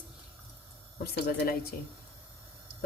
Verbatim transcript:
और सब्ज़ इलायची